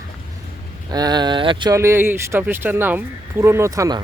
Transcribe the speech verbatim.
Actually এই স্টপেজটার নাম পুরনো থানা।